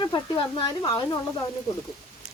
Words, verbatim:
പട്ടി വന്നാലും അവനുള്ളത് അവന് കൊടുക്കും.